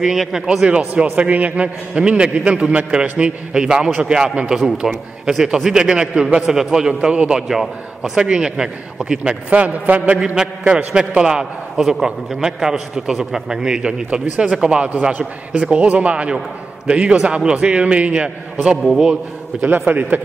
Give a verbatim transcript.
szegényeknek, azért rosszja a szegényeknek, mert mindenkit nem tud megkeresni egy vámos, aki átment az úton. Ezért az idegenektől beszedett vagyont odaadja a szegényeknek, akit meg, fel, fel, meg, megkeres, megtalál, azokkal, akik megkárosított, azoknak meg négy annyit ad vissza. Ezek a változások, ezek a hozományok, de igazából az élménye az abból volt, hogyha lefelé